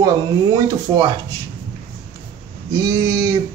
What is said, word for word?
muito forte. E